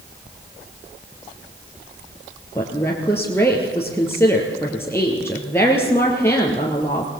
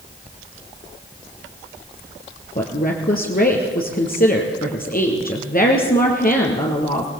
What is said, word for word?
What reckless Rafe was considered for his age a very smart hand on a law